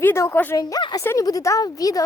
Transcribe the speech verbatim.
відео кожного дня, а сьогодні буде там відео